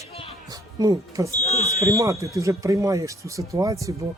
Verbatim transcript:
ну, сприймати, ти вже приймаєш цю ситуацію, бо